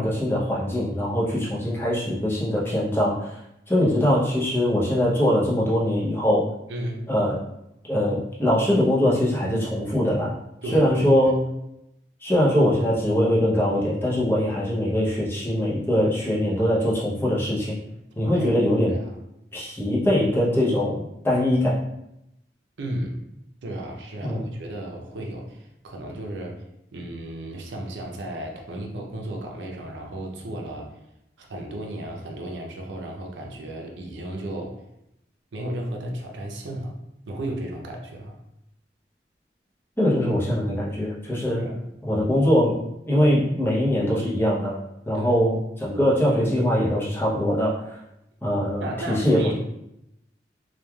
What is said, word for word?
一个新的环境，然后去重新开始一个新的篇章。就你知道，其实我现在做了这么多年以后，嗯，呃呃，老师的工作其实还是重复的啦。虽然说，虽然说我现在职位会更高一点，但是我也还是每个学期、每一个学年都在做重复的事情，你会觉得有点对啊，疲惫跟这种单一感。嗯，是啊，是啊，我嗯，觉得会有可能就是，嗯，像不像在同一个工作岗位上，然后做了很多年、很多年之后，然后感觉已经就没有任何的挑战性了，你会有这种感觉吗？这个就是我现在的感觉，就是我的工作，因为每一年都是一样的，然对，后整个教学计划也都是差不多的，呃，那那体系也不，所以